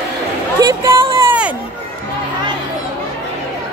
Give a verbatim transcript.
Keep going!